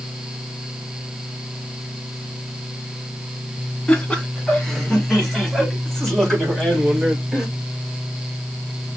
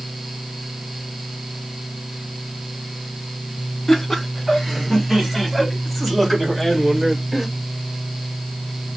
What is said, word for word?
Just looking around wondering.